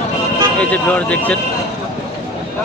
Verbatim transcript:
এই যে ভিউয়ার দেখছেন